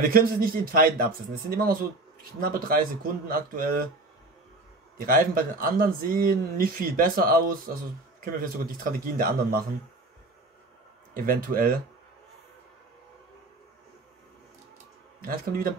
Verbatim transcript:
Wir können es nicht in Zeiten absetzen. Es sind immer noch so knappe drei Sekunden aktuell. Die Reifen bei den anderen sehen nicht viel besser aus. Also können wir vielleicht sogar die Strategien der anderen machen. Eventuell. Ja, jetzt kommen die wieder